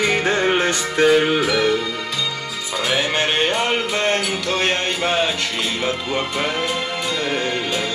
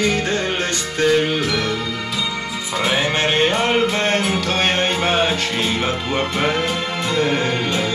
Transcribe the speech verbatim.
delle stelle, fremere al vento e ai baci la tua pelle.